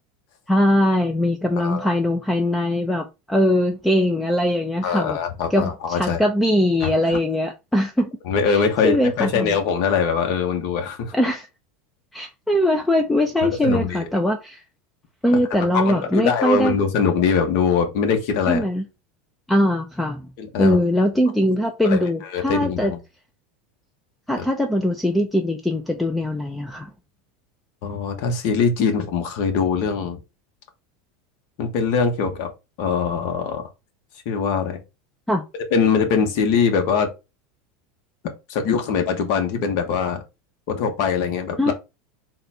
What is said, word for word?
ใช่มีอ่กำลังภายา นงภายในแบบเออเก่งอะไรอย่างเงี้ยอ่าค่ะแบบครับกับอ่าพอเข้าใจชักกระบี่อะไรอย่างเงี้ย มันไม่เออไม่ ค่อยใช่ไหมคะ ไม่ค่อยใช่แนวผมเท่าไหร่แบบว่าเออมันดูแบบ ไม่ไม่ไม่ไม่ใช่มันก็ใช่ไหมสนุกดีคะแต่ว่าเออแต่เราก็มันแบบไม่ก็ดูได้ค่อยได้ว่ามันดูสนุกดีแบบดูแบบไม่ได้คิดอะไรอะใช่ไหมอ่าค่ะเออแล้วแบบแล้วจริงๆถ้าเป็นดูอะไรไปเออถ้าได้ดูจะถ้าถ้าจะมาดูซีรีส์จีนจริงๆจะดูแนวไหนอะค่ะอ๋อถ้าซีรีส์จีนผมเคยดูเรื่องมันเป็นเรื่องเกี่ยวกับเอ่อชื่อว่าอะไรมันค่ะจะเป็นมันจะเป็นซีรีส์แบบว่าแบบยุคสมัยปัจจุบันที่เป็นแบบว่าทั่วๆไปอะไรเงี้ยแบบฮะ